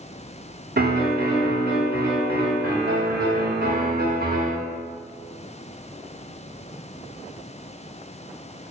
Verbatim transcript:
(no speech)